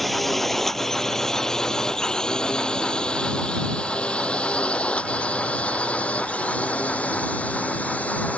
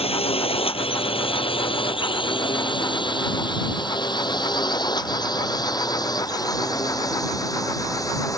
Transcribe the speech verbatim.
(no speech)